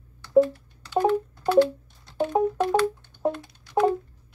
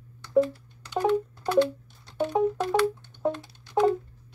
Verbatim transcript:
(no speech)